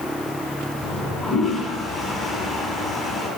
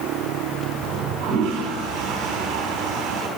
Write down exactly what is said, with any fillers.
(no speech)